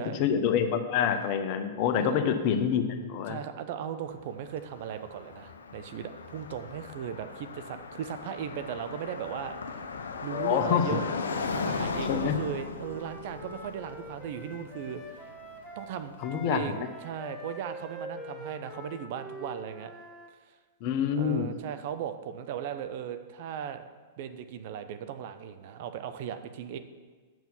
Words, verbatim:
ช่วยเหลือตัวเองมากๆอะไรอย่างนั้นโอ้แต่ก็เป็นจุดเปลี่ยนที่ดีนะใช่ครับแต่เอาตรงคือผมไม่เคยทำอะไรมาก่อนเลยนะในชีวิตอะพุ่งตรงไม่เคยแบบคิดจะซักคือซักผ้าเองเป็นแต่เราก็ไม่ได้แบบว่ารู้เรื่องเยอะเองไม่เคยเออล้างจานก็ไม่ค่อยได้ล้างทุกครั้งแต่อยู่ที่นู่นคือต้องทำทำทุกอย่างใช่เพราะญาติเขาไม่มานั่งทำให้นะเขาไม่ได้อยู่บ้านทุกวันอะไรเงี้ยอืมใช่เขาบอกผมตั้งแต่วันแรกเลยเออถ้าเบนจะกินอะไรเบนก็ต้องล้างเองนะเอาไปเอาขยะไปทิ้งเอง